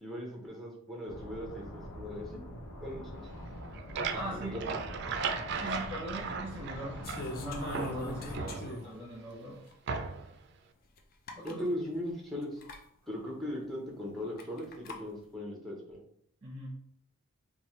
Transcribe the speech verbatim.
Y varias empresas, bueno, distribuidoras de discos, como de sí, con músicos. Ah, sí. Sí, es una no tengo distribuidores oficiales, pero creo que directamente con Rolex Rolex y que tenemos que poner lista de espera. Uh-huh.